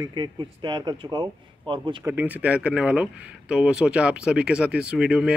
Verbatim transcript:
के कुछ तैयार कर चुका हूँ और कुछ कटिंग से तैयार करने वाला हूँ, तो वो सोचा आप सभी के साथ इस वीडियो में